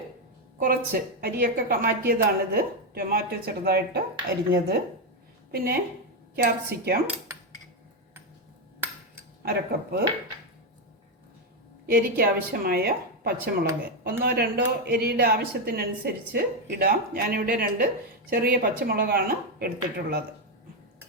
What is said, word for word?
കുറച്ച് അരിയൊക്കെ മാറ്റിയതാണിത്. ടൊമാറ്റോ ചെറുതായിട്ട് അരിഞ്ഞത്, പിന്നെ ക്യാപ്സിക്കം അരക്കപ്പ്, എരിക്ക് ആവശ്യമായ പച്ചമുളക് ഒന്നോ രണ്ടോ എരിയുടെ ആവശ്യത്തിനനുസരിച്ച് ഇടാം. ഞാനിവിടെ രണ്ട് ചെറിയ പച്ചമുളകാണ് എടുത്തിട്ടുള്ളത്.